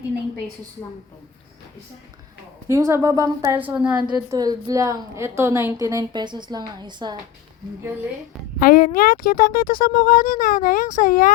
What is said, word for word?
ninety-nine pesos lang to. Isa? Oo. Yung sa babang tiles, one hundred twelve lang. Ito, ninety-nine pesos lang ang isa. Galing. Ayun nga, at kitang-kita sa mukha ni nanay ang saya.